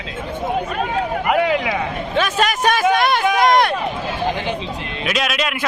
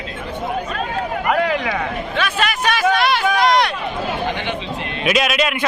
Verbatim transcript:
ரெடியா ரெடியா